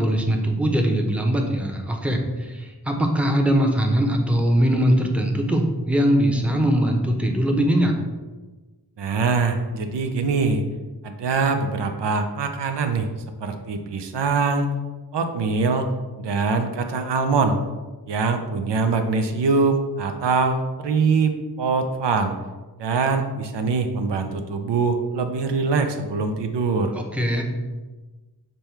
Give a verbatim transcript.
metabolisme tubuh jadi lebih lambat ya. Oke, apakah ada makanan atau minuman tertentu tuh yang bisa membantu tidur lebih nyenyak? Nah, jadi gini, ada beberapa makanan nih seperti pisang, oatmeal, dan kacang almond yang punya magnesium atau triptofan dan bisa nih membantu tubuh lebih rileks sebelum tidur. Oke,